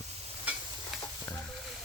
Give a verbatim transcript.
(no speech)